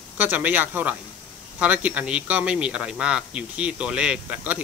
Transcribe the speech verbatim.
ก็จะไม่ยากเท่าไหร่ภารกิจอันนี้ก็ไม่มีอะไรมากอยู่ที่ตัวเลขแต่ก็ถือ